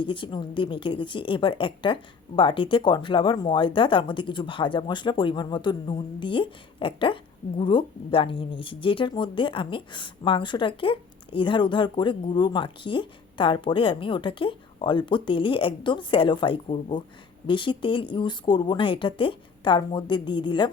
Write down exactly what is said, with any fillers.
রেখেছি, নুন দিয়ে মেখে রেখেছি। এবার একটা বাটিতে কর্নফ্লাওয়ার, ময়দা, তার মধ্যে কিছু ভাজা মশলা, পরিমাণ মতো নুন দিয়ে একটা গুঁড়ো বানিয়ে নিয়েছি, যেটার মধ্যে আমি মাংসটাকে এধার ওধার করে গুঁড়ো মাখিয়ে তারপরে আমি ওটাকে অল্প তেলে একদম স্যালো ফ্রাই করব। বেশি তেল ইউজ করব না এটাতে। তার মধ্যে দিয়ে দিলাম